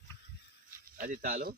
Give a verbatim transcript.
అది చాలు.